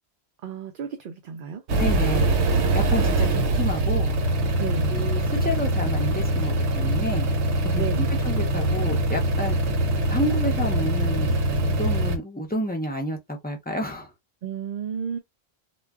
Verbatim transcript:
아 쫄깃쫄깃한가요? 네네. 약간 진짜 두툼하고 네. 그 수제로 잘 만드신 거기 때문에 되게 네. 쫄깃쫄깃하고 약간 한국에서 먹는 우동은 우동면이 아니었다고 할까요? 음.